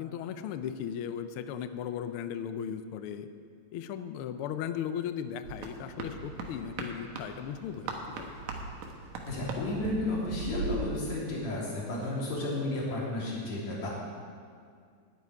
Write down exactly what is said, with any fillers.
কিন্তু অনেক সময় দেখি যে ওয়েবসাইটে অনেক বড় বড় ব্র্যান্ডের লোগো ইউজ করে। এইসব বড় ব্র্যান্ডের লোগো যদি দেখায় এটা আসলে সত্যি নাকি মিথ্যা এটা বুঝবো বলে। আচ্ছা, অনিমের অফিসিয়াল ওয়েবসাইট যেটা আছে বা ধরুন সোশ্যাল মিডিয়া পার্টনারশিপ যেটা